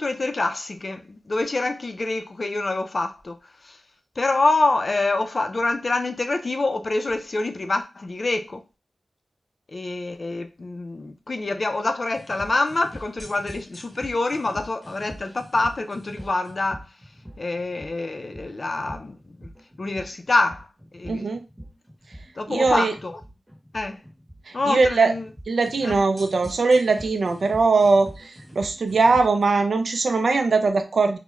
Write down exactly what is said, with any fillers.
lettere classiche, dove c'era anche il greco che io non avevo fatto. Però eh, ho fa- durante l'anno integrativo ho preso lezioni private di greco. E, mh, quindi abbiamo, ho dato retta alla mamma per quanto riguarda le, le superiori, ma ho dato retta al papà per quanto riguarda eh, la, l'università. E Mhm. dopo ho Io, fatto. Eh, no, io il, la- per- il latino ho eh, avuto solo il latino, però lo studiavo, ma non ci sono mai andata d'accordo